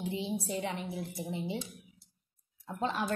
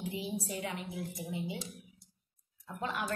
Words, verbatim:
green ഷെയ്ഡാണെങ്കിൽ എടുത്തുകണമെങ്കിൽ അപ്പോൾ അവിടെ